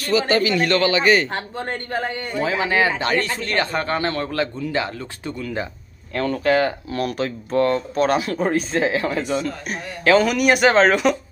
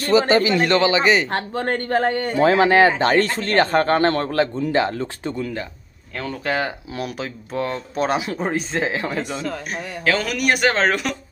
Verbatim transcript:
চুয়াটা পিন্ধি লব লাগে ভাত বনাই দিবা লাগে মই মানে দাড়ি চুলি ৰাখাৰ কাৰণে মই বোলা গুণ্ডা লুকসটো গুণ্ডা এওঁলোকে মন্তব্য প্ৰদান কৰিছে এজন এওঁ শুনি আছে বাৰু